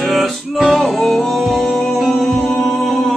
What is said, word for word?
Just know